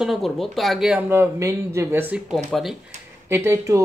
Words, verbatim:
আলোচনা করব। তো আগে আমরা মেইন যে বেসিক কোম্পানি এটা একটু